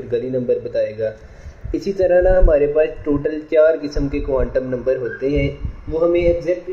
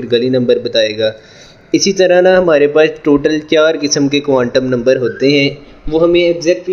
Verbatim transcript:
गली नंबर बताएगा। इसी तरह ना हमारे पास टोटल चार किस्म के क्वांटम नंबर होते हैं, वो हमें एग्जैक्टली